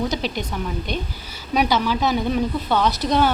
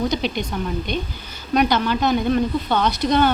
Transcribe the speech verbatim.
మూత పెట్టేసామంటే మన టమాటా అనేది మనకు ఫాస్ట్గా